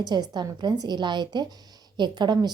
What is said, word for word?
చేస్తాను ఫ్రెండ్స్. ఇలా అయితే ఎక్కడ మిస్